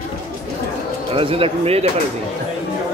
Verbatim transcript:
Carazinho da comida, carazinho.